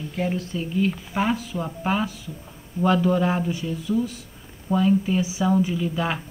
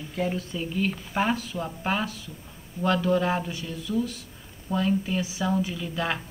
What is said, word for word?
Quero seguir passo a passo o adorado Jesus com a intenção de lhe dar